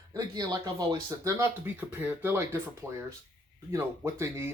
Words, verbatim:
And again, like I've always said, they're not to be compared. They're like different players. You know, what they need.